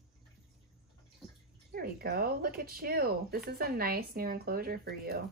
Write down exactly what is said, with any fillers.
There we go. Look at you. This is a nice new enclosure for you.